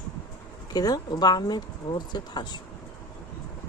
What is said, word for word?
كده وبعمل غرزة حشو.